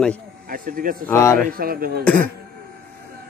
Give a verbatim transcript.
নাই আচ্ছা ঠিক আছে ইনশাআল্লাহ দেখা হবে